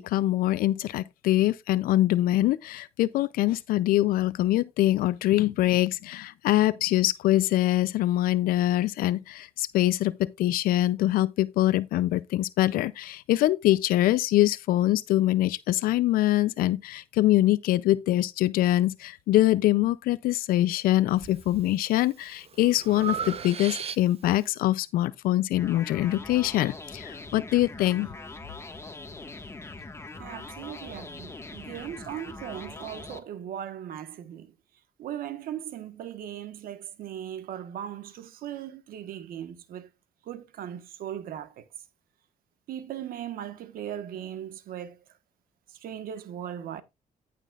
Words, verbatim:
become more interactive and on demand, people can study while commuting or during breaks. Apps use quizzes, reminders, and spaced repetition to help people remember things better. Even teachers use phones to manage assignments and communicate with their students. The democratization of information is one of the biggest impacts of smartphones in modern education. What do you think? Yeah, absolutely agree. Games on phones also evolved massively. We went from simple games like Snake or Bounce to full three D games with good console graphics. People may multiplayer games with strangers worldwide.